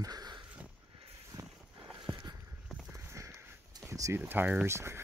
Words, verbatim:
You can see the tires